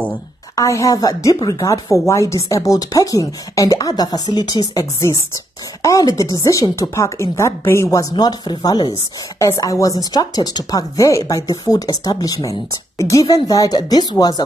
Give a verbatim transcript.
I have a deep regard for why disabled parking and other facilities exist. And the decision to park in that bay was not frivolous, as I was instructed to park there by the food establishment. Given that this was